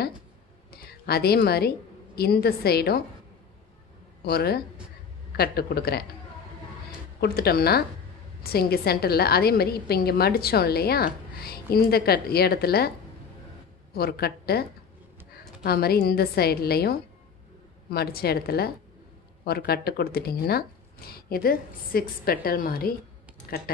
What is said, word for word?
அதே மாதிரி இந்த சைடும் ஒரு கட்டு கொடுக்குறேன். கொடுத்துட்டோம்னா ஸோ இங்கே சென்டரில் அதே மாதிரி இப்போ இங்கே மடித்தோம் இல்லையா, இந்த கட் இடத்துல ஒரு கட்டு, அது மாதிரி இந்த சைட்லேயும் மடித்த இடத்துல ஒரு கட்டு கொடுத்துட்டிங்கன்னா இது சிக்ஸ் பெட்டல் மாதிரி கட்டை